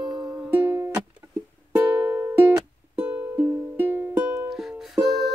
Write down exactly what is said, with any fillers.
(no speech)